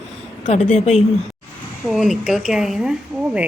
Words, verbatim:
ਕੱਢਦੇ ਆ ਭਾਈ ਹੁਣ। ਉਹ ਨਿਕਲ ਕੇ ਆਏ ਨਾ, ਉਹ ਬਹਿ